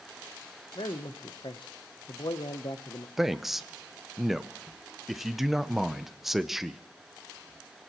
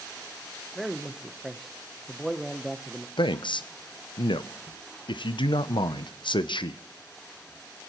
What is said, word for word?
Very risky, Frank. The boy ran back to the... Thanks. No. If you do not mind, said she.